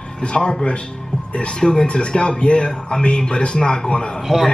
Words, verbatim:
This hard brush is still into the scalp, yeah. I mean, but it's not gonna harm.